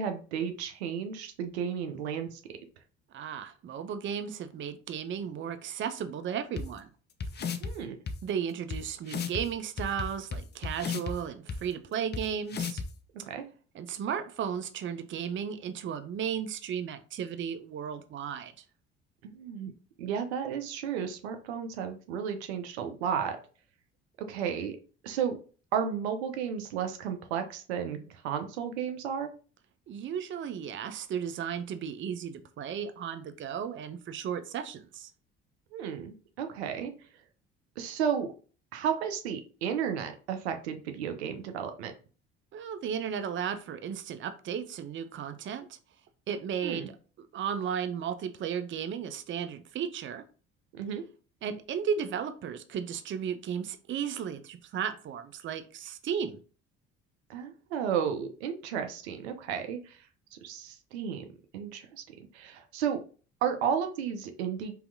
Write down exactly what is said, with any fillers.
have they changed the gaming landscape? Ah, mobile games have made gaming more accessible to everyone. Hmm. They introduced new gaming styles like casual and free-to-play games. Okay. And smartphones turned gaming into a mainstream activity worldwide. Yeah, that is true. Smartphones have really changed a lot. Okay, so are mobile games less complex than console games are? Usually, yes. They're designed to be easy to play on the go and for short sessions. Hmm, okay. So, how has the internet affected video game development? Well, the internet allowed for instant updates and new content. It made Hmm. online multiplayer gaming a standard feature, Mm-hmm. and indie developers could distribute games easily through platforms like Steam. Oh, interesting. Okay. So Steam, interesting. So are all of these indie